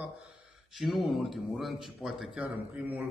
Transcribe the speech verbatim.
Și nu în ultimul rând, ci poate chiar în primul,